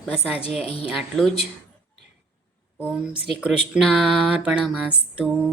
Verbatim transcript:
બસ આજે અહીં આટલું જ. ઓમ શ્રી કૃષ્ણાર્પણમસ્તુ.